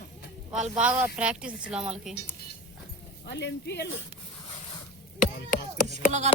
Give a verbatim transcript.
వాళ్ళు బాగా ప్రాక్టీస్ ఇచ్చలేం వాళ్ళకి. వాళ్ళు ఎంపీఎల్